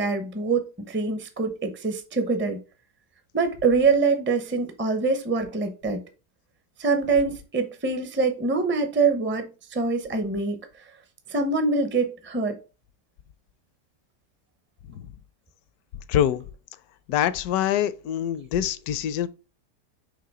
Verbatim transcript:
where both dreams could exist together. But real life doesn't always work like that. Sometimes it feels like no matter what choice I make, someone will get hurt. True. That's why mm, this decision